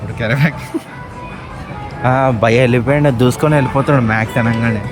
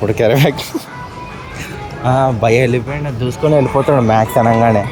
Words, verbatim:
ఇప్పుడు కెరవేక్ భయ వెళ్ళిపోయాడు, దూసుకొని వెళ్ళిపోతాడు మ్యాక్స్ అనగానే.